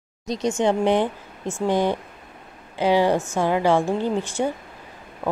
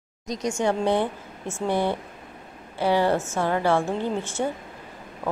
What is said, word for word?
तरीके से अब मैं इसमें सारा डाल दूँगी मिक्सचर